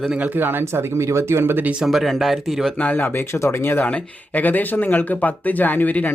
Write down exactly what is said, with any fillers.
ഇത് നിങ്ങൾക്ക് കാണാൻ സാധിക്കും ഇരുപത്തി ഒൻപത് ഡിസംബർ രണ്ടായിരത്തി ഇരുപത്തിനാലിന് അപേക്ഷ തുടങ്ങിയതാണ്. ഏകദേശം നിങ്ങൾക്ക് പത്ത് ജാനുവരി